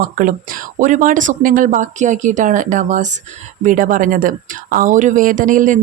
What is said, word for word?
മക്കളും. ഒരുപാട് സ്വപ്നങ്ങൾ ബാക്കിയാക്കിയിട്ടാണ് നവാസ് വിട പറഞ്ഞത്. ആ ഒരു വേദനയിൽ നിന്ന്